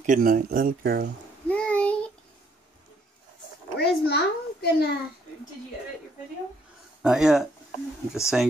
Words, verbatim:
Good night, little girl. Night. Where's Mom gonna... Did you edit your video? Not yet. I'm just saying